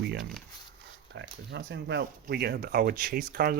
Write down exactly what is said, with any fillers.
we unpack this nothing. Well, we get our chase cards